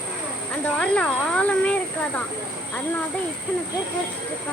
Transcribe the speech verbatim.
அந்த ஆறுல ஆழமே இருக்காதான், அதனால தான் இத்தனை பேர் குளிச்சுட்டு இருக்காங்க.